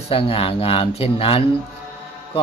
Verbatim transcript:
สง่างามเช่นนั้นก็